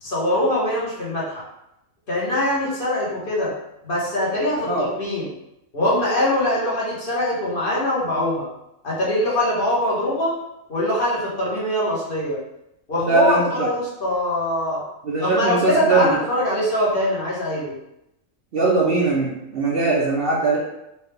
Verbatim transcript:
صوروها وهي مش في المتحف كانها يعني اتسرقت وكده، بس اتاريها في الترميم، وهم قالوا لا اللوحه دي اتسرقت ومعانا وباعوها. اتاري اللوحه اللي باعوها مضروبه واللوحه اللي في الترميم هي الاصليه. واخوها قال يا اسطى طب ما لو كده تعالى نتفرج عليه سوا تاني، انا عايز اقيل. يلا بينا، انا جاهز، انا قعدت